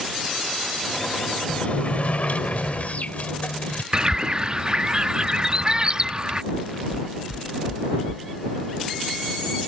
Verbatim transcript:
(no speech)